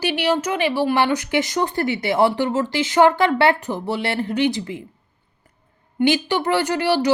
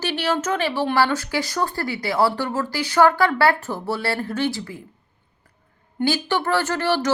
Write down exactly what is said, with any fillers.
নিয়ন্ত্রণ এবং মানুষকে স্বস্তি দিতে অন্তর্বর্তী সরকার ব্যর্থ বললেন রিজভী। নিত্য প্রয়োজনীয়